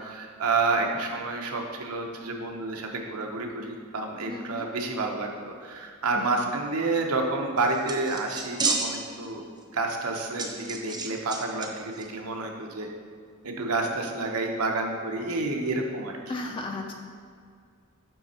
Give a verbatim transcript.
আ একটা সময় শখ ছিল হচ্ছে যে বন্ধুদের সাথে ঘোরাঘুরি করি। আম এগুলা বেশি ভালো লাগতো। আর মাঝখান দিয়ে যখন বাড়িতে আসি তখন একটু গাছ-টাছের দিকে দেখলে, পাতাগুলার দিকে দেখলে মনে হইতো যে একটু গাছ-টাছ লাগাই, বাগান করি এই এরকম আরকি। আচ্ছা।